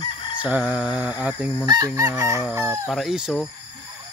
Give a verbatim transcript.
sa ating munting uh, paraiso.